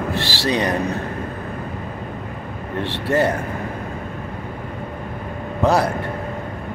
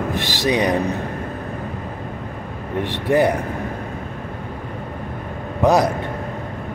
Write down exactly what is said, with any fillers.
sin is death. But